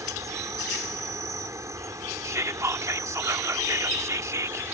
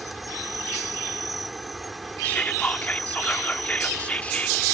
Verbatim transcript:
It is arcade solo located C D.